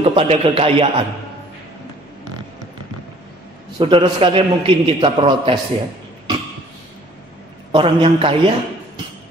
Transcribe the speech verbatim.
kepada kekayaan. Saudara sekalian, mungkin kita protes ya. Orang yang kaya